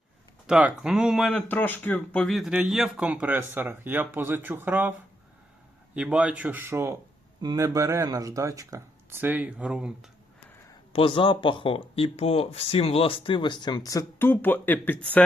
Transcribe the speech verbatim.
Так, ну у мене трошки повітря є в компресорах, я позачухрав і бачу, що не бере наждачка цей ґрунт. По запаху і по всім властивостям це тупо епіцентр.